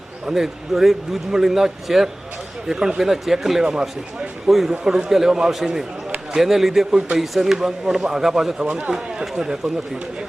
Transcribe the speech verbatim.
અને દરેક દૂધ મળીના ચેક એકાઉન્ટ પેના ચેક લેવામાં આવશે, કોઈ રોકડ રૂપિયા લેવામાં આવશે નહીં, જેને લીધે કોઈ પૈસાની આગા પાછળ થવાનો કોઈ પ્રશ્ન રહેતો નથી.